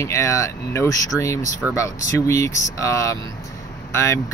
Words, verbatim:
at no streams for about two weeks. Um, I'm